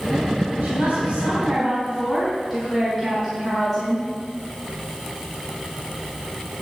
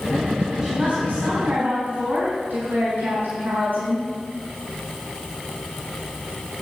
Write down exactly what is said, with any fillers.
She must be somewhere about the fort, declared Captain Carleton.